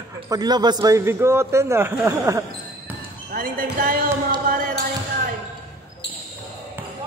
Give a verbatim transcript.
Paglabas may bigote na. Running time tayo mga pare, running time.